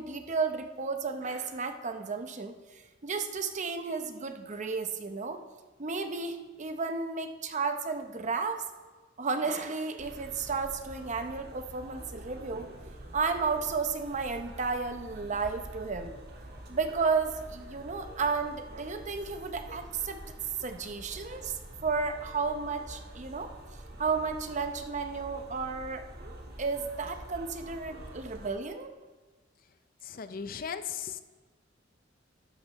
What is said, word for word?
detailed reports on my snack consumption just to stay in his good grace, you know. Maybe even make charts and graphs. Honestly, if it starts doing annual performance review, I'm outsourcing my entire life to him. Because, you know, and do you think he would accept suggestions for how much, you know, how much lunch menu, or is that considered rebellion? Suggestions?